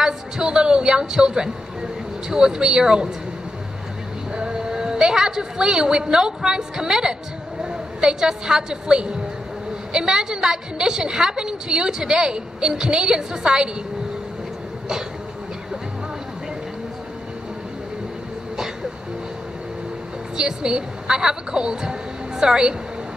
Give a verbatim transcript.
has two little young children, two or three year old. They had to flee with no crimes committed. They just had to flee. Imagine that condition happening to you today in Canadian society. Excuse me, I have a cold. Sorry.